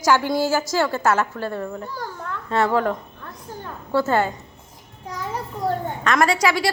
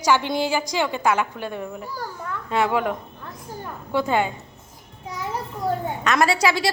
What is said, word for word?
চাবি নিয়ে যাচ্ছে, ওকে তালা খুলে দেবে বলে। হ্যাঁ বলো, কোথায়? আমাদের চাবি দিয়ে